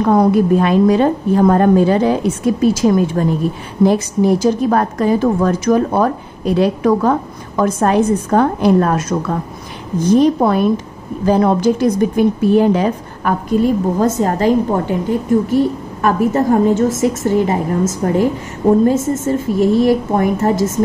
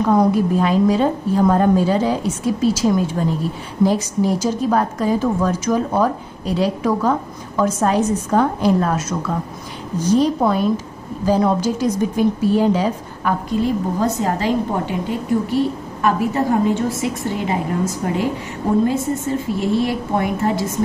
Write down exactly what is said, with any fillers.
कहाँ होगी, behind mirror, ये हमारा मिरर है, इसके पीछे इमेज बनेगी। नेक्स्ट नेचर की बात करें तो वर्चुअल और इरेक्ट होगा और साइज इसका एनलार्ज होगा। ये point when object is between P and F आपके लिए बहुत ज़्यादा इम्पॉर्टेंट है, क्योंकि अभी तक हमने जो सिक्स रे डायग्राम्स पढ़े उनमें से सिर्फ यही एक पॉइंट था जिसमें